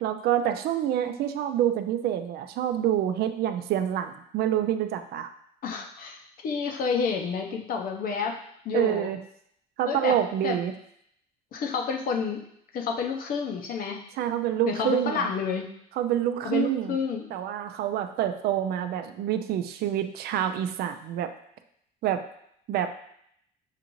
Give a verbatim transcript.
แล้วก็แต่ช่วงเนี้ยที่ชอบดูเป็นพิเศษเลยอะชอบดูเฮ็ดอย่างเซียนหลังไม่รู้พี่รู้จักปะพี่เคยเห็นในติ๊กต็อกแบบแวบๆอเอยู่อเขาตเอ้ยแบบลกดีแบบคือเขาเป็นคนคือเขาเป็นลูกครึ่งใช่ไหมใช่เขาเป็นลูหรือเขาเป็นกครึ่งฝรั่งเลยเขาเป็นลูกเขาเป็นครึ่งลูกครึ่งแต่ว่าเขาแบบเติบโตมาแบบวิถีชีวิตชาวอีสานแบบแบบแบบ